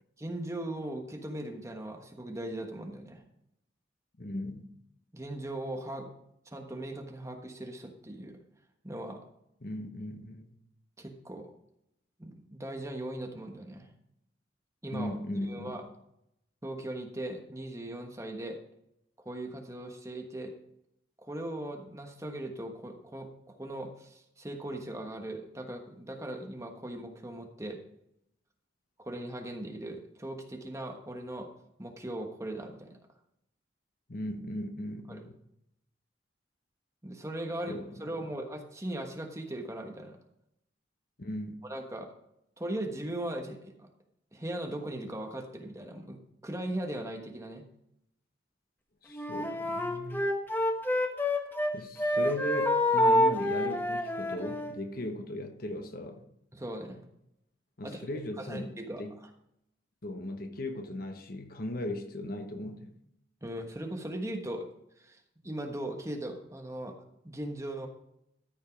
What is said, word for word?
現状を受け止めるみたいなのはすごく大事だと思うんだよね。うん。現状を把握ちゃんと明確に把握してる人っていうのはうんうん結構大事な要因だと思うんだよね。うん。うん今、自分うんは東京にいてにじゅうよんさいでこういう活動をしていて、これを成し遂げるとこ、こ、ここの成功率が上がる。だから、だから今こういう目標を持ってこれに励んでいる。長期的な俺の目標はこれだみたいな。うんうんうん。ある。で、それがある。それをそうだね。もうあ地に足がついてるからみたいな。もうん。うなんか、とりあえず自分はじ部屋のどこにいるか分かってるみたいな。もう暗い部屋ではない的なね。そうだね。でそれで、まあ今でやるべきこと、できることをやってればさ、そうね。まあ、あと、それ以上さ、重ねっていうで、か、そう、まあ、できることないし、考える必要ないと思うんだよね。うん、それこそそれで言うと、今どう、ケイタ、あの、現状の